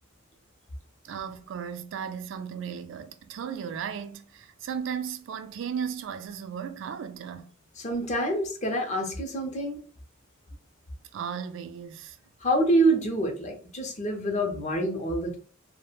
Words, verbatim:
Of course, that is something really good. I told you, right? Sometimes spontaneous choices work out. uh, Sometimes, can I ask you something? Always. How do you do it? Like, just live without worrying all the